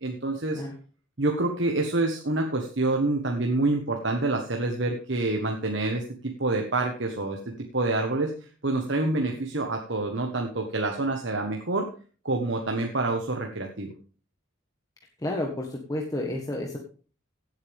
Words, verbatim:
Entonces, Claro. yo creo que eso es una cuestión también muy importante, el hacerles ver que mantener este tipo de parques o este tipo de árboles, pues nos trae un beneficio a todos, ¿no? Tanto que la zona se vea mejor, como también para uso recreativo. Claro, por supuesto, eso eso